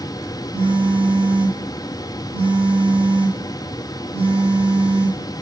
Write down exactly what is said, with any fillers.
(no speech)